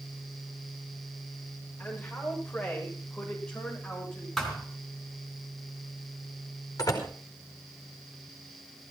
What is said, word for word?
And how, pray, could it turn out to